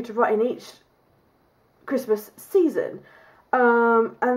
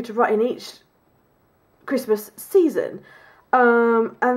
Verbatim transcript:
to write in each Christmas season. Um, and